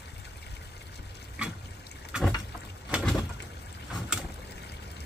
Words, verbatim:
(no speech)